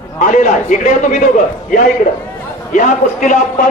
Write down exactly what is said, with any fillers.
आलेला. इकडे तुम्ही दोघं या, इकडं या कुस्तीला